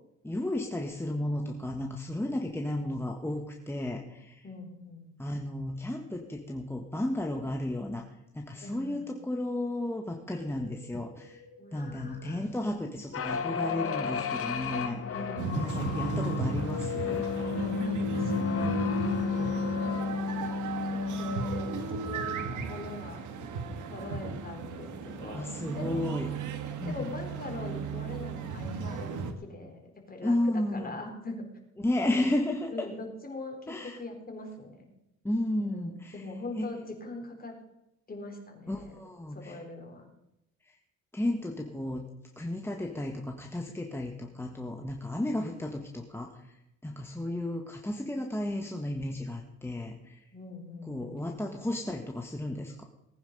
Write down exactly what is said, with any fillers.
用意したりするものとか、なんか揃えなきゃいけないものが多くて、うん、あの、キャンプって言ってもこう、バンガローがあるような、なんかそういうところばっかりなんですよ。なので、あの、テント泊ってちょっと憧れるんですけどね。皆さんやったことあります？あ、すごい。楽だからねどっちも結局やってますね。うん。でも本当時間かかりましたね。揃えるのは。テントってこう組み立てたりとか片付けたりとか、あとなんか雨が降った時とか、なんかそういう片付けが大変そうなイメージがあって、うんうん、こう終わった後干したりとかするんですか？